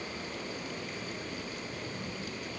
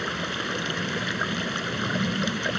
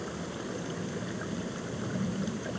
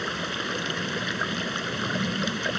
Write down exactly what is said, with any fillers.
(no speech)